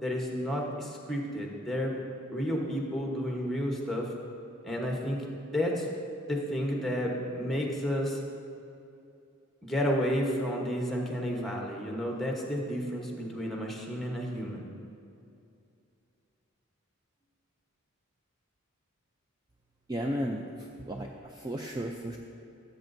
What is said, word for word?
that is not scripted. They're real people doing real stuff, and I think that's the thing that makes us get away from this uncanny valley, you know? That's the difference between a machine and a human. Yeah, man. Like, for sure, for sure.